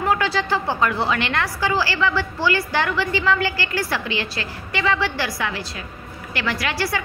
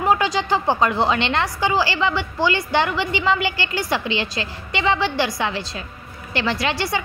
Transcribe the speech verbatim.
મોટો જથ્થો પકડવો અને નાશ કરવો એ બાબત પોલીસ દારૂબંધી મામલે કેટલી સક્રિય છે તે બાબત દર્શાવે છે. તેમજ રાજ્ય સરકાર